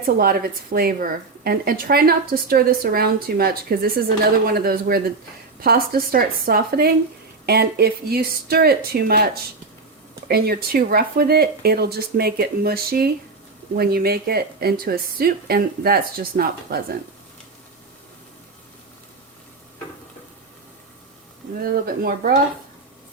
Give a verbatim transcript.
a lot of its flavor. And, and try not to stir this around too much, because this is another one of those where the pasta starts softening, and if you stir it too much and you're too rough with it, it'll just make it mushy when you make it into a soup, and that's just not pleasant. A little bit more broth.